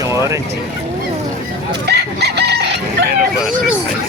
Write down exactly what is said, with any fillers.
Orange. Ano ba?